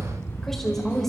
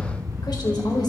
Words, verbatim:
Christians always